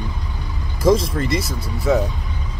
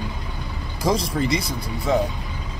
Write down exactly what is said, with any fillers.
Coach is pretty decent, to be fair.